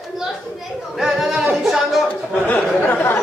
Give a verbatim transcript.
No, no, no, Alexander.